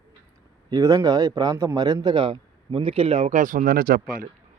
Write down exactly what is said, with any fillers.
ఈ విధంగా ఈ ప్రాంతం మరింతగా ముందుకెళ్ళే అవకాశం ఉందనే చెప్పాలి.